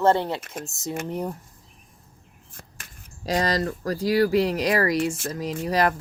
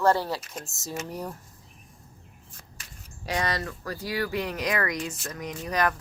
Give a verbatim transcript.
letting it consume you. And with you being Aries, I mean, you have